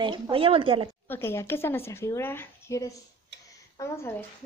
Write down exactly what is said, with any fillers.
A ver, voy a voltearla. Ok, aquí está nuestra figura. ¿Quieres? Vamos a ver.